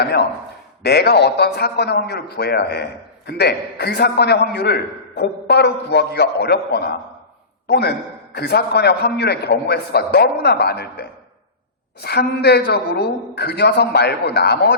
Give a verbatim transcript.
하면 내가 어떤 사건의 확률을 구해야 해. 근데 그 사건의 확률을 곧바로 구하기가 어렵거나 또는 그 사건의 확률의 경우의 수가 너무나 많을 때 상대적으로 그 녀석 말고 나머지